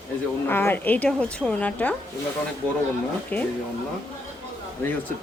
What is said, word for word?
এই যে ওন্নাটা, আর এইটা হচ্ছে ওন্নাটা, ওন্নাটা অনেক বড় ওন্না, এই যে ওন্না, এই হচ্ছে